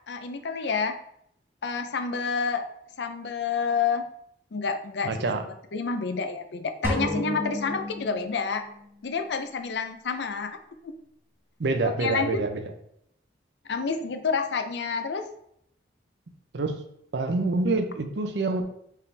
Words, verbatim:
Uh, ini kali ya, uh, sambel sambel enggak enggak sih, sambel terinya mah beda ya, beda. Terinya sini sama teri sana mungkin juga beda. Jadi aku nggak bisa bilang sama. Beda, Oke, beda, lanjut. beda, beda. Amis gitu rasanya. Terus? Terus paling udah itu sih yang